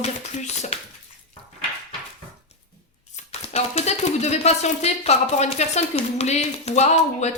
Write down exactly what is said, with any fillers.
dire plus. Alors peut-être que vous devez patienter par rapport à une personne que vous voulez voir ou être